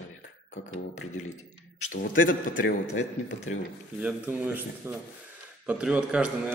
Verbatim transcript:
Как его определить? Что вот этот патриот, а этот не патриот? Я думаю, что патриот каждый, наверное,